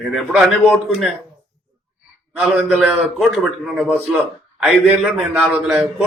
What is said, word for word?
నేను ఎప్పుడో అన్ని పోగొట్టుకున్నా. నాలుగు వందల కోట్లు పెట్టుకున్నాను బస్సులో. ఐదేళ్ళు నేను నాలుగు వందల యాభై కోట్లు